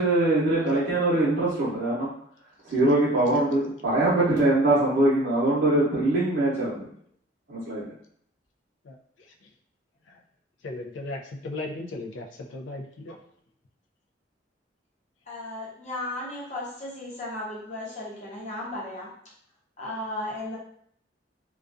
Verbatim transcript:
ഇതിൽ കളിക്കാൻ ഒരു ഇൻട്രസ്റ്റ് ഉണ്ട്. കാരണം സീറോയ്ക്ക് പവർ ഉണ്ട്, പറയാൻ പറ്റില്ല എന്താ സംഭവിക്കുന്നത്. അതുകൊണ്ട് ഒരു ത്രില്ലിംഗ് മാച്ചാണ്. മനസ്സിലായില്ലേ? ഞാൻ ഫസ്റ്റ് സീസൺ ബിഗ് ബോസ് കളിക്കണേ. ഞാൻ പറയാം